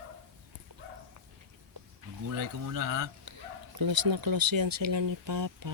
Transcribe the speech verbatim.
Gulay ko muna ha. Close na close yan sila ni Papa.